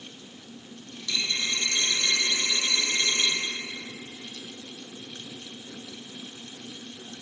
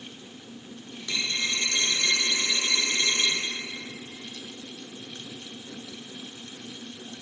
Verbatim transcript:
(no speech)